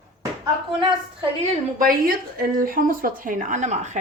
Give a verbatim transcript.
اكو ناس تخلي المبيض الحمص والطحينه، انا ما اخلي.